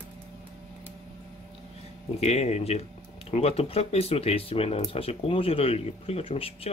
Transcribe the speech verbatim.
이게 이제 돌 같은 프랙 베이스로 되어 있으면은 사실 고무줄을 이게 풀기가 좀 쉽지